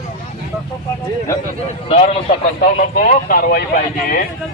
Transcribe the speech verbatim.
दर नुसार प्रस्ताव नको, कारवाई पाहिजे.